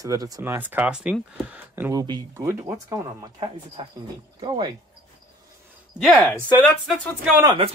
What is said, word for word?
so that it's a nice casting and will be good. What's going on? My cat is attacking me. Go away. Yeah, so that's that's what's going on. That's